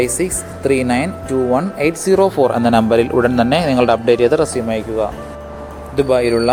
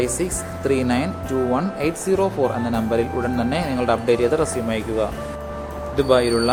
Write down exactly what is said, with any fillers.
Five six three nine to one eight zero four എന്ന നമ്പറിൽ ഉടൻ തന്നെ നിങ്ങളുടെ അപ്ഡേറ്റ് ചെയ്ത റെസ്യൂം അയയ്ക്കുക. ദുബായിലുള്ള